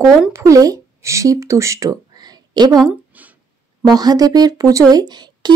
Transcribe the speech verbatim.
কোন ফুলে শিব তুষ্ট এবং মহাদেবের পুজোয় কি